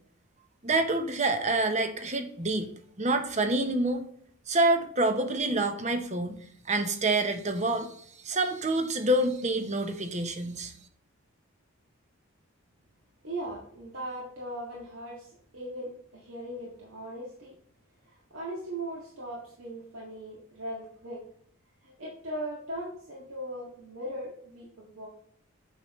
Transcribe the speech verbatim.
That would uh, like hit deep, not funny anymore. So I would probably lock my phone and stare at the wall. Some truths don't need notifications. Yeah, that uh, one hurts even hearing it. Honesty, honesty mode stops being funny real quick. It uh, turns into a mirror we avoid.